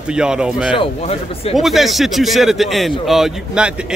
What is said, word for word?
For y'all though, man. For sure, one hundred percent. What was that shit you said at the end? Uh, you not at the end.